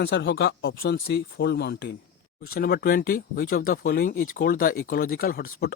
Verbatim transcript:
Answer होगा option C fold mountain. Question number twenty, which of the following is called the ecological hotspot